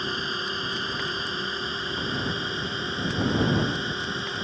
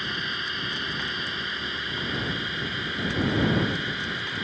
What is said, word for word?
(no speech)